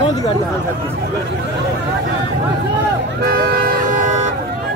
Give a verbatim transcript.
कौन सी गाड़ी